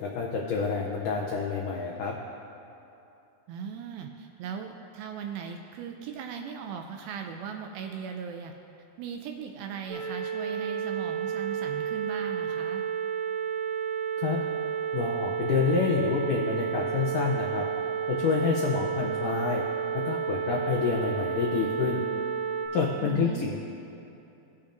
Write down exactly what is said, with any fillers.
แล้วก็จะเจอแรงบันดาลใจใหม่ๆอะครับอาแล้วถ้าวันไหนคือคิดอะไรไม่ออกอะค่ะหรือว่าหมดไอเดียเลยอะมีเทคนิคอะไรอะคะช่วยให้สมองสร้างสรรค์ขึ้นบ้างอะคะครับลองออกไปเดินเล่นหรือว่าเปลี่ยนบรรยากาศสั้นๆนะครับจะช่วยให้สมองผ่อนคลายแล้วก็เปิดรับไอเดียใหม่ๆได้ดีขึ้นจดบันทึกสิ่ง